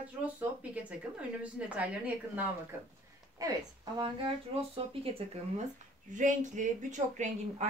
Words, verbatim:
Rosso pike takım. Ürünümüzün detaylarına yakından bakalım. Evet, Avantgarde Rosso pike takımımız renkli, birçok rengin